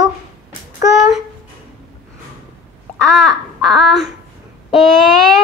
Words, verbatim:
a a e